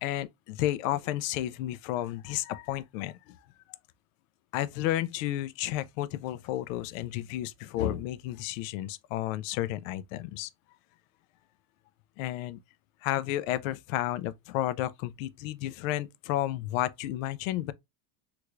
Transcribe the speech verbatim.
and they often save me from disappointment. I've learned to check multiple photos and reviews before making decisions on certain items. And have you ever found a product completely different from what you imagined?